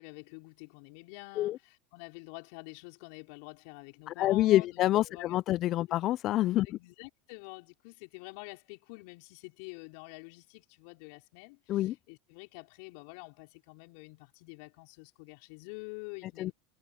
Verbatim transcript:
avec le goûter qu'on aimait bien. On avait le droit de faire des choses qu'on n'avait pas le droit de faire avec nos Ah oui, parents, donc évidemment, heu, c'est voilà. l'avantage des grands-parents ça. Exactement, du coup, c'était vraiment l'aspect cool, même si c'était, heu, dans la logistique, tu vois, de la semaine Oui. et c'est vrai qu'après, bah, voilà, on passait quand même, heu, une partie des vacances, heu, scolaires chez eux. Tu Ils venaient m'étonnes.